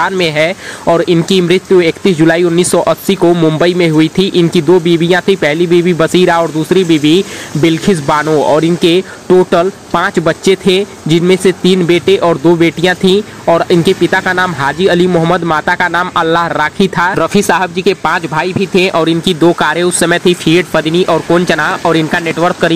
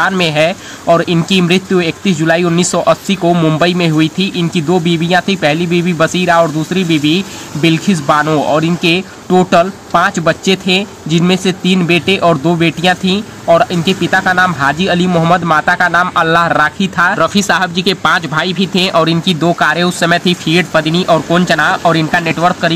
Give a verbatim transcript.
में है और इनकी मृत्यु इकतीस जुलाई उन्नीस सौ अस्सी को मुंबई में हुई थी। इनकी दो बीवियां थी, पहली बीवी बसीरा और दूसरी बीवी बिल्किस बानो, और इनके टोटल पांच बच्चे थे, जिनमें से तीन बेटे और दो बेटियां थीं। और इनके पिता का नाम हाजी अली मोहम्मद, माता का नाम अल्लाह राखी था। रफी साहब जी के पांच भाई भी थे और इनकी दो कारें उस समय थी, फिएट, पदिनी और कोंचना, और इनका नेटवर्क करीब